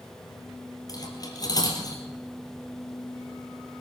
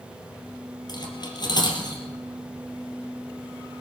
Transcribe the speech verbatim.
(no speech)